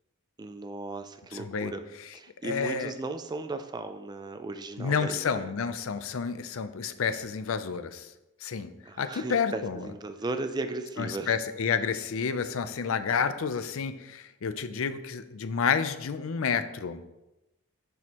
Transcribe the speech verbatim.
Nossa, que Isso bem loucura. E muitos eh não são da fauna original Não daí, né? são, não são, são são espécies invasoras. Sim, aqui Espécies perto. invasoras e São agressivas. espécie e agressivas, são, assim, lagartos, assim, eu te digo que de mais de um metro.